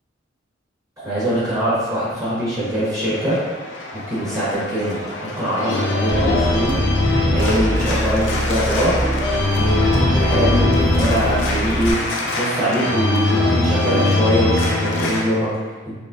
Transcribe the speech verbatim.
انا عايز اقول لك، انا اعرف واحد صاحبي شغال في شركه ممكن يساعدك كام، ممكن اعرفه مليون الف جنيه، هيقول لك شغال في السيارات وممكن يبص عليك وممكن يشغلك شويه ويشوفك ايه